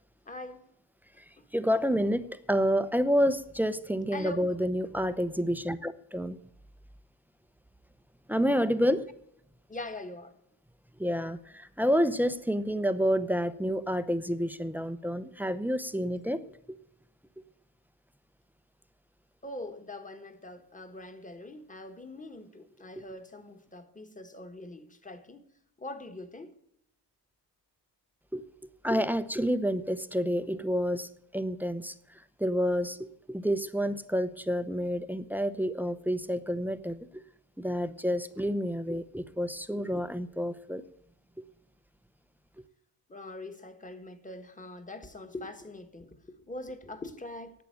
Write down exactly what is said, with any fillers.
I You got a minute? Uh, I was just thinking hello. about the new art exhibition downtown. Am I audible? Yeah, yeah, you are. Yeah, I was just thinking about that new art exhibition downtown. Have you seen it yet? Oh, the one at the uh, Grand Gallery. I've been meaning to. I heard some of the pieces are really striking. What did you think? I actually went yesterday. It was intense. There was this one sculpture made entirely of recycled metal that just blew me away. It was so raw and powerful. Uh, recycled metal. Huh, that sounds fascinating. Was it abstract